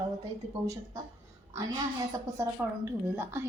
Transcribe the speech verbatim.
होत आहे ते पाहू शकता. आणि आहे असा पसारा काढून ठेवलेला आहे.